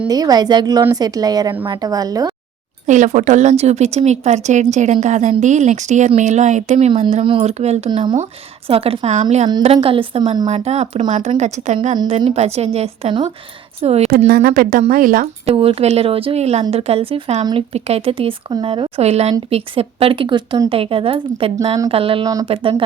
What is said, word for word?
వైజాగ్లోనే settle అయ్యారనమాట వాళ్ళు. ఇలా ఫోటోల్లో చూపించి మీకు పరిచయం చేయడం కాదండి, నెక్స్ట్ ఇయర్ మేలో అయితే మేమందరం ఊరికి వెళ్తున్నాము. సో అక్కడ ఫ్యామిలీ అందరం కలుస్తాం అనమాట. అప్పుడు మాత్రం ఖచ్చితంగా అందరినీ పరిచయం చేస్తాను. సో పెద్దనాన్న పెద్దమ్మ ఇలా ఊరికి వెళ్ళే రోజు వీళ్ళందరూ కలిసి ఫ్యామిలీ పిక్ అయితే తీసుకున్నారు. సో ఇలాంటి పిక్స్ ఎప్పటికీ గుర్తుంటాయి కదా, పెద్దనాన్న కళ్ళల్లోనూ పెద్దమ్మ